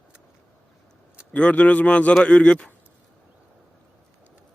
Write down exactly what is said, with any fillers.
Gördüğünüz manzara Ürgüp.